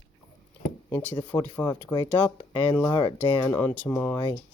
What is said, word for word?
into the forty-five degree dop and lower it down onto my